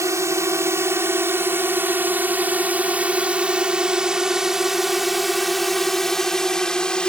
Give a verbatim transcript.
(no speech)